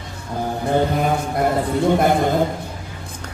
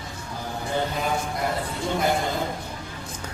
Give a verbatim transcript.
ในทางการตัดสินเรื่องการเมือง